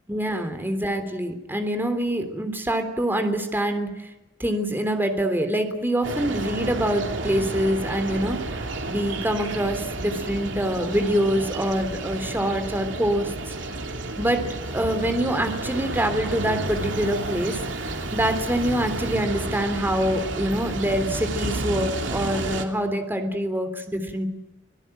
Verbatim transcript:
Yeah, exactly. And you know, we start to understand things in a better way. Like we often read about places and you know, we come across different uh, videos or uh, shorts or posts. But uh, when you actually travel to that particular place, that's when you actually understand how, you know, their cities work or uh, how their country works different.